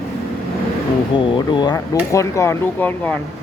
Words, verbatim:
โอ้โหดูฮะดูคนก่อนดูคนก่อน